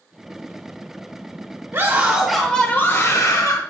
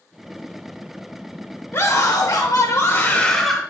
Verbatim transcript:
(no speech)